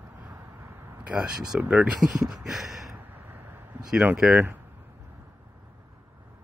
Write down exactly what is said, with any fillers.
Gosh, she's so dirty. She don't care.